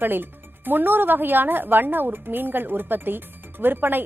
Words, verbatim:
நாட்களில் முன்னூறு வகையான வண்ண மீன்கள் உற்பத்தி, விற்பனை